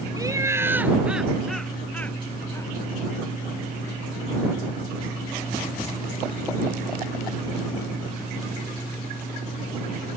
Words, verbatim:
(no speech)